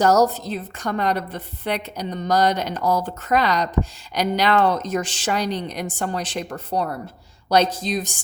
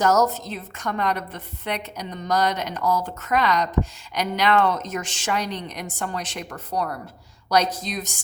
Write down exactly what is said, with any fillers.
self. You've come out of the thick and the mud and all the crap, and now you're shining in some way, shape, or form. Like you've